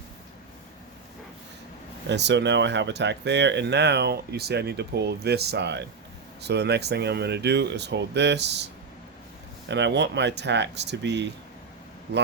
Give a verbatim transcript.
And so now I have attack there, and now you see I need to pull this side. So the next thing I'm going to do is hold this, and I want my tacks to be